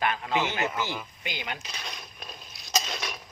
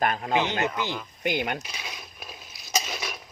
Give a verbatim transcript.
ต่างข้างนอกปี้ปี้มัน